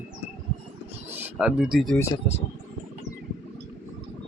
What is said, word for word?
આ દૂધી જોઈ શકો છો.